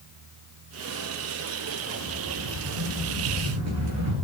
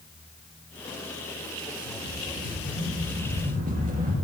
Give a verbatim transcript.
(no speech)